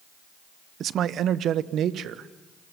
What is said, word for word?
It's my energetic nature.